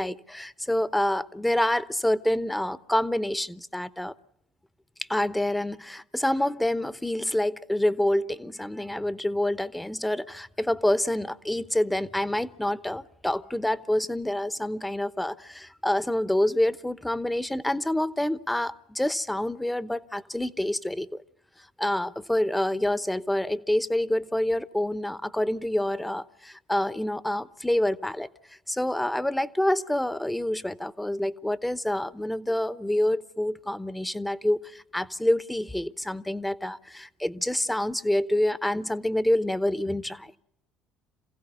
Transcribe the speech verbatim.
like so uh, there are certain uh, combinations that uh, are there, and some of them feels like revolting, something I would revolt against. Or if a person eats it, then I might not uh, talk to that person. There are some kind of uh, uh, some of those weird food combination, and some of them uh, just sound weird but actually taste very good uh, for uh, yourself, or it tastes very good for your own uh, according to your uh, uh, you know uh, flavor palette. So uh, I would like to ask uh, you, Shweta, first, like what is uh, one of the weird food combination that you absolutely hate, something that uh, it just sounds weird to you and something that you'll never even try?